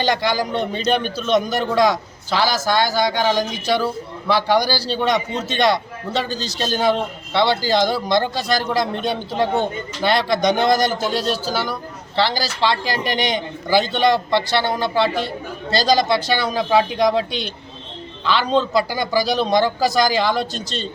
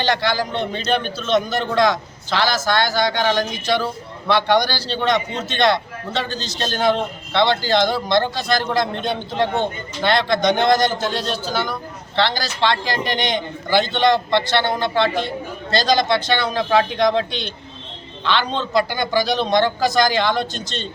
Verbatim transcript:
నెల కాలంలో మీడియా మిత్రులు అందరూ కూడా చాలా సహాయ సహకారాలు అందించారు. మా కవరేజ్ని కూడా పూర్తిగా ముందరికి తీసుకెళ్లినారు. కాబట్టి అదో మరొకసారి కూడా మీడియా మిత్రులకు నా యొక్క ధన్యవాదాలు తెలియజేస్తున్నాను. కాంగ్రెస్ పార్టీ అంటేనే రైతుల పక్షాన ఉన్న పార్టీ, పేదల పక్షాన ఉన్న పార్టీ. కాబట్టి ఆర్మూర్ పట్టణ ప్రజలు మరొక్కసారి ఆలోచించి